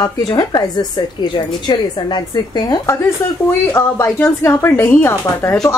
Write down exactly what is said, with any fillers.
आपके जो है प्राइजेस सेट किए जाएंगे। चलिए सर नेक्स्ट देखते हैं। अगर सर कोई बाई चांस यहाँ पर नहीं आ पाता है तो